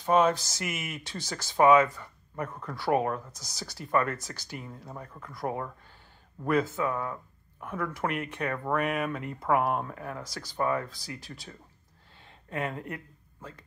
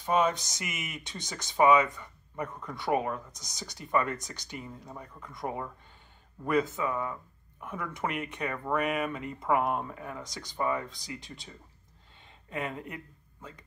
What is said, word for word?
five C two sixty-five microcontroller. That's a sixty-five eight sixteen in a microcontroller with uh, one hundred twenty-eight K of RAM, an EEPROM, and a sixty-five C twenty-two. And it like